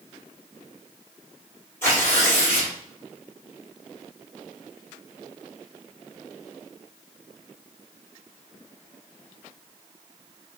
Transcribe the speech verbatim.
(no speech)